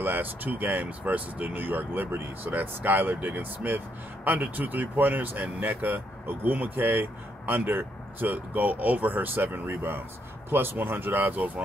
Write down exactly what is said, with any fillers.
last two games versus the New York Liberty. So that's Skylar Diggins-Smith under two three-pointers and Nneka Ogwumike under to go over her seven rebounds. Plus one hundred odds over